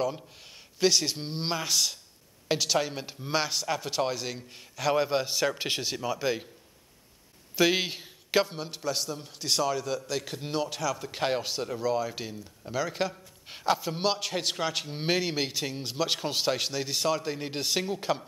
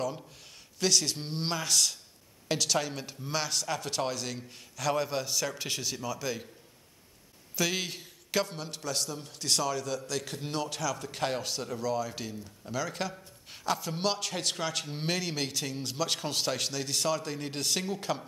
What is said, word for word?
on. This is mass entertainment, mass advertising, however surreptitious it might be. The government, bless them, decided that they could not have the chaos that arrived in America. After much head scratching, many meetings, much consultation, they decided they needed a single company